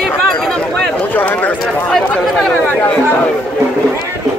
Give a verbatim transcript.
Mucha gente que se va.